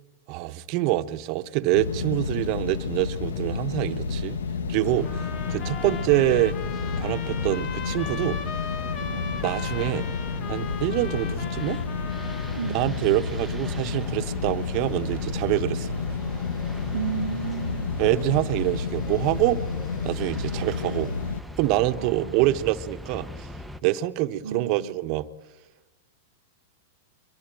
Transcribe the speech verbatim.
아 웃긴 것 같아. 진짜 어떻게 내 친구들이랑 내 전 여자친구들은 항상 이렇지. 그리고 그 첫 번째 바람 폈던 그 친구도 나중에 한 일 년 정도 후쯤에 나한테 연락해가지고 사실은 그랬었다고 걔가 먼저 이제 자백을 했어. 애들이 항상 이런 식이야. 뭐 하고 나중에 이제 자백하고. 그럼 나는 또 오래 지났으니까 내 성격이 그런 거 가지고 막